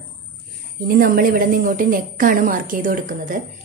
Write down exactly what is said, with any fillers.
ഇനി നമ്മൾ ഇവിടെ നിന്ന് ഇങ്ങോട്ട് നെക്കാണ് മാർക്ക് ചെയ്ത് കൊടുക്കുന്നത്.